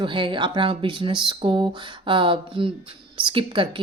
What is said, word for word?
जो है अपना बिजनेस को स्किप करके